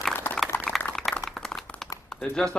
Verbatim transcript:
It just